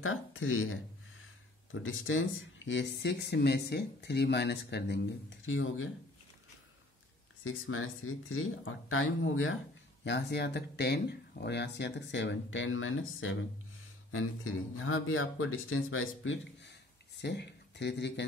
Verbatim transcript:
का थ्री है, तो डिस्टेंस ये सिक्स में से थ्री माइनस कर देंगे, थ्री हो गया, सिक्स माइनस थ्री थ्री, और टाइम हो गया यहाँ से यहाँ तक टेन और यहाँ से यहाँ तक सेवन, टेन माइनस सेवन यानी थ्री। यहाँ भी आपको डिस्टेंस बाय स्पीड से थ्री थ्री